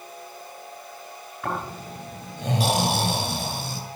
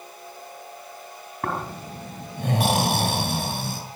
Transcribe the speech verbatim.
(no speech)